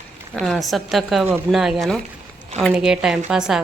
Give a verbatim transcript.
ಸಪ್ತಕ ಒಬ್ಬನ ಆಗ್ಯಾನು. ಅವನಿಗೆ time pass ಆಗ